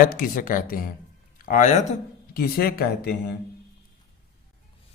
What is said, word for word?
आयत किसे कहते हैं? आयत किसे कहते हैं?